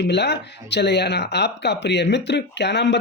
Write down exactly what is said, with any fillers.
मिला चले जाना। आपका प्रिय मित्र, क्या नाम